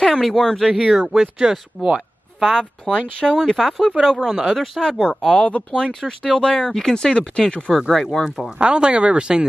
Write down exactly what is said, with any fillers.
how many worms are here with just, what, five planks showing? If I flip it over on the other side where all the planks are still there, you can see the potential for a great worm farm. I don't think I've ever seen this